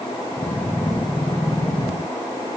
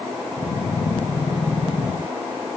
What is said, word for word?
(no speech)